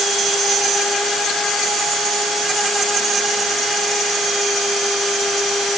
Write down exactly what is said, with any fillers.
(no speech)